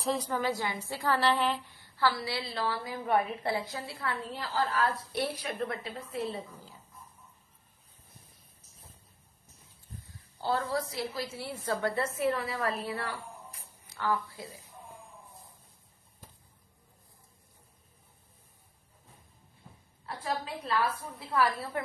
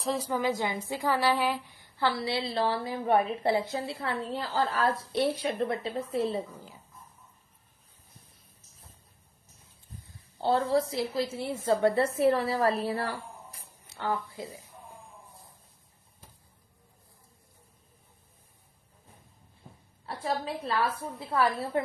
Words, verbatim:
अच्छा, जिसमें हमें जेंट्स दिखाना है, हमने लॉन में एम्ब्रॉयडर्ड कलेक्शन दिखानी है और आज एक शर्ट दुपट्टे पे सेल लगनी है। और वो सेल को इतनी जबरदस्त सेल होने वाली है ना, आखिर अच्छा अब मैं एक लास्ट सूट दिखा रही हूँ।